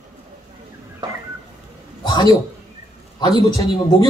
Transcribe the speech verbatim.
관용, 아기 부처님은 목욕